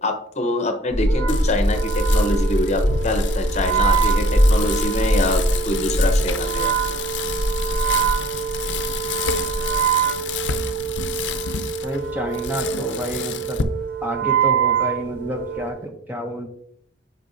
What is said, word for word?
आप आपने देखे कुछ चाइना की टेक्नोलॉजी की वीडियो, आपको क्या लगता है चाइना आगे है टेक्नोलॉजी में या कोई दूसरा शहर आ गया? भाई चाइना तो भाई मतलब आगे तो होगा ही, मतलब क्या क्या बोल